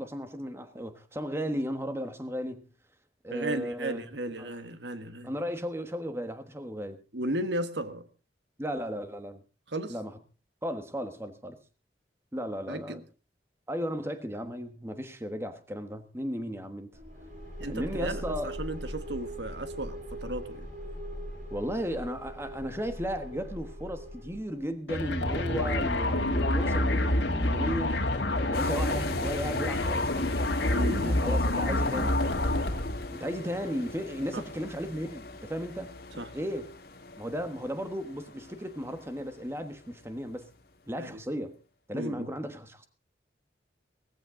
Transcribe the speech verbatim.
حسام عاشور من أح... حسام غالي، يا نهار ابيض على حسام غالي. غالي غالي آه... غالي غالي غالي غالي. انا رايي شوقي شوقي وغالي، حط شوقي وغالي. والنني يا اسطى. لا لا لا لا لا لا، خالص. ما حط. خالص خالص خالص خالص. لا لا لا لا. متأكد. ايوه انا متاكد يا عم، ايوه ما فيش رجع في الكلام ده. نني مين يا عم انت؟ انت النني يا بتهيألك اسطى. عشان انت شفته في أسوأ فتراته يعني. والله انا انا شايف لاعب جات له فرص كتير جدا ان هو يكسب النجوميه، وانت واحد ولا قاعد بيلعب في احسن من كده. خلاص انت عايز إيه تاني؟ انت عايز إيه تاني؟ في الناس ما بتتكلمش عليك ليه؟ انت فاهم انت صح. ايه؟ ما هو ده ما هو ده برضو. بص، مش فكره مهارات فنيه بس، اللاعب مش مش فنيا بس، اللاعب ايوه شخصيه. انت لازم يكون ايوه. عندك شخص شخص